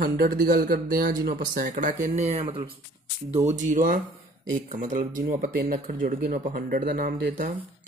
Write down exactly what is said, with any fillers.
Hundred की गल करते हैं जिन्होंने आप सैकड़ा कहने हैं, मतलब दो जीरो एक, मतलब जिन्होंने आप तीन अखर जुड़ गए आप हंड्रड का नाम देता।